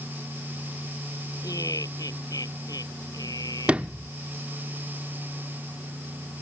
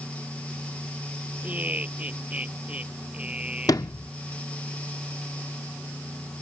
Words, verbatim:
(no speech)